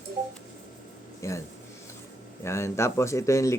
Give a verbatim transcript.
Yan. Yan. Tapos ito yung